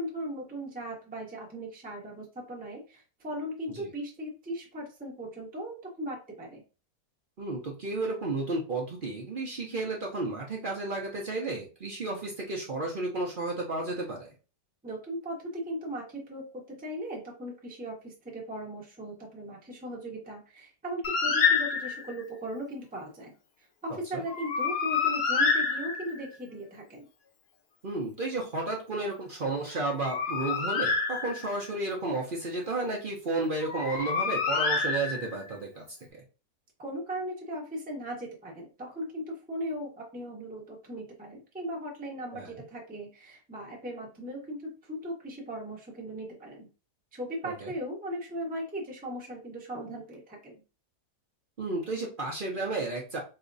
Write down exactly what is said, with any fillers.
ধরুন নতুন জাত বা যে আধুনিক সার ব্যবস্থাপনায় ফলন কিন্তু জি। বিশ থেকে ত্রিশ পার্সেন্ট পর্যন্ত তখন বাড়তে পারে। হুম, তো কেউ এরকম নতুন পদ্ধতি এগুলি শিখে এলে তখন মাঠে কাজে লাগাতে চাইলে কৃষি অফিস থেকে সরাসরি কোনো সহায়তা পাওয়া যেতে পারে? নতুন পদ্ধতি কিন্তু মাঠে প্রয়োগ করতে চাইলে তখন কৃষি অফিস থেকে পরামর্শ, তারপরে মাঠে সহযোগিতা, এমনকি প্রযুক্তিগত যে সকল উপকরণও কিন্তু পাওয়া যায়। আচ্ছা। অফিসাররা কিন্তু প্রয়োজনে জমিতে গিয়েও কিন্তু দেখিয়ে দিয়ে থাকেন। হুম, তো এই যে হঠাৎ কোনো এরকম সমস্যা বা রোগ হলে তখন সরাসরি এরকম অফিসে যেতে হয় নাকি ফোন বা এরকম অন্যভাবে পরামর্শ নেওয়া যেতে পারে তাদের কাছ থেকে? কোনো কারণে যদি অফিসে না যেতে পারেন তখন কিন্তু ফোনেও আপনি ওগুলো তথ্য নিতে পারেন, কিংবা হটলাইন নাম্বার হ্যাঁ। যেটা থাকে বা অ্যাপের মাধ্যমেও কিন্তু দ্রুত কৃষি পরামর্শ কিন্তু নিতে পারেন। ছবি ওকে। পাঠেও অনেক সময় হয় কি যে সমস্যার কিন্তু সমাধান পেয়ে থাকেন। হুম, তো এই যে পাশের গ্রামের এক চা